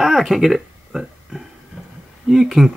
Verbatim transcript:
Ah, I can't get it, but you can